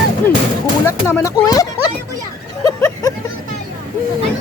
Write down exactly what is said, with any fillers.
Gulat naman ako eh.